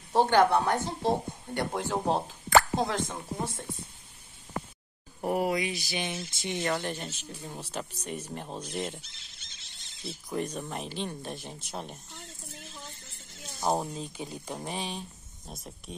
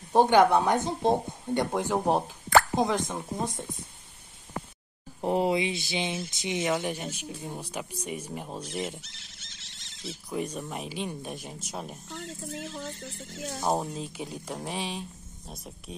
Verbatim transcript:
Vou gravar mais um pouco e depois eu volto conversando com vocês. Oi, gente. Olha, gente, eu vim mostrar pra vocês minha roseira. Que coisa mais linda, gente. Olha. Olha, também rosa essa aqui, ó. Ó, o níquel ali também. Essa aqui.